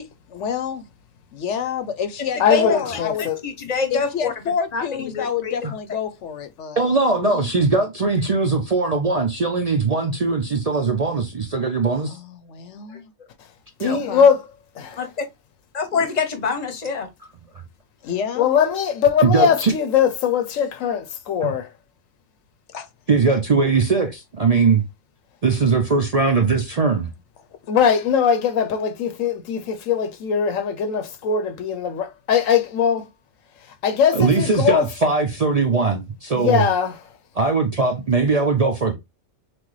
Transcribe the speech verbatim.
Well, yeah, but if she had I would chance it. Today, go if she had four twos, I would definitely go for it. But oh no, no, she's got three twos, a four, and a one. She only needs one, two, and she still has her bonus. You still got your bonus? Oh well. Yeah. Okay. Well, go for it if you got your bonus. Yeah. Yeah. Well, let me. But let you me ask two. you this. So, what's your current score? She's got two eighty-six. I mean, this is her first round of this turn. Right, no, I get that, but like, do you feel do you feel like you have a good enough score to be in the? I, I well, I guess Lisa's got five thirty-one, so yeah, I would probably maybe I would go for